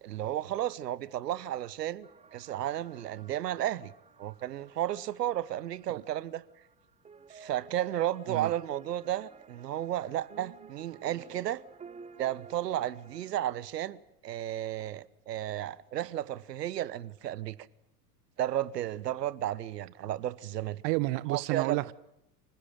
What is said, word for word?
اللي هو خلاص ان هو بيطلعها علشان كأس العالم للأندية مع الأهلي. هو كان حوار السفارة في أمريكا والكلام ده. فكان رده على امم الموضوع ده ان هو لأ، مين قال كده؟ ده مطلع الفيزا علشان آه آه رحلة ترفيهية لأم- في أمريكا. ده الرد ده الرد عليه يعني على إدارة الزمالك. ايوه، ما انا هو بص انا هقول فعلا. لك